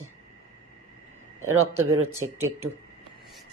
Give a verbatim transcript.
রক্ত বেরোচ্ছে একটু একটু।